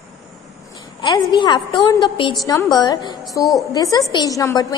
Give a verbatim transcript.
As we have turned the page number, so this is page number twenty.